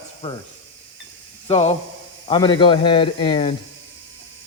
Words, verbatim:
first. So I'm gonna go ahead and